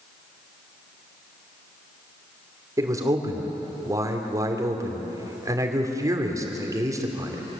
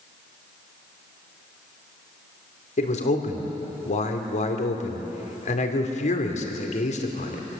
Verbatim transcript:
It was open, wide, wide open, and I grew furious as I gazed upon it.